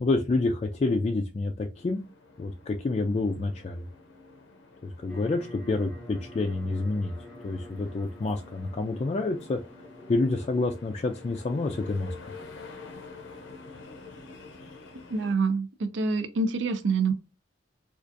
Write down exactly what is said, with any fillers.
Ну, то есть люди хотели видеть меня таким, вот каким я был в начале. То есть, как говорят, что первое впечатление не изменить. То есть вот эта вот маска, она кому-то нравится, и люди согласны общаться не со мной, а с этой маской. Да, это интересное